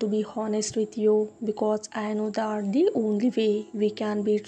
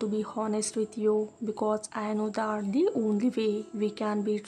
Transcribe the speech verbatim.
to be honest with you because I know that the only way we can be